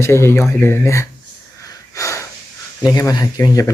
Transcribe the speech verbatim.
ไม่ใช่ย่อยๆเลยเนี่ยนี่แค่มาถ่ายคลิปยังจะเป็น